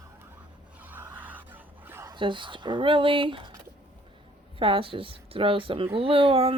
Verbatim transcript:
Just really fast, just throw some glue on